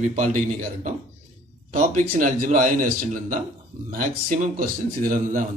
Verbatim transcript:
பாலிடெக்னிக்காக இருக்கட்டும் டாபிக்ஸ் இன் algebra iron அசிஸ்டன்ட்ல இருந்தா maximum questions இதுல இருந்து தான்